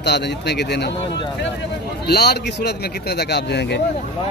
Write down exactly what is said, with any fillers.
जितने के देना लाड़ की सूरत में कितने तक आप देंगे?